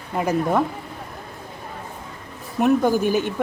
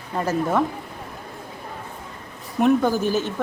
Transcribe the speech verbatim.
நடந்தோம். முன்பகுதியில் இப்போ